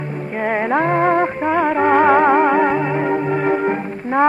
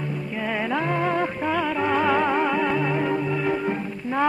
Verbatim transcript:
גלח קרה